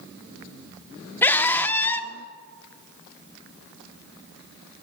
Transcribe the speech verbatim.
(no speech)